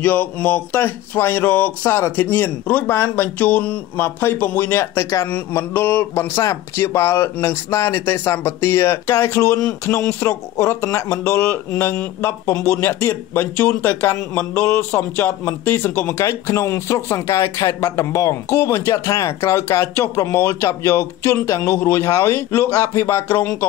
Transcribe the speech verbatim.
យកមកតេស្តស្វែងរកសារធាតុញៀនរួចបានបញ្ជូន26នាក់ទៅកាន់មណ្ឌលបន្សាបព្យាបាលនិងស្ដារនីតិសម្បទាកែខ្លួនក្នុងស្រុករតនមណ្ឌលនិង19នាក់ទៀតបញ្ជូនទៅកាន់មណ្ឌលសំចតមន្ទីរសង្គមកិច្ចក្នុងស្រុកសង្កែខេត្តបាត់ដំបងគួរបញ្ជាក់ថាក្រោយការចុះប្រមូលចាប់យកជនទាំងនោះរួចហើយលោកអភិបាលក្រុង